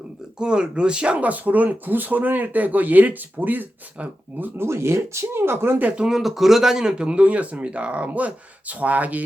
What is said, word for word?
그 러시아가 소련, 구소련일 때 그 예, 보리, 아, 누구, 옐친인가 그런 대통령도 걸어다니는 병동이었습니다. 뭐, 소화기,